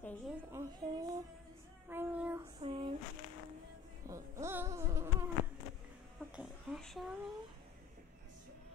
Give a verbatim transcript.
Pages and show you my new friend. Okay, actually.